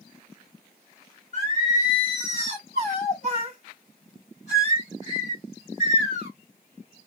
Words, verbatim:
(no speech)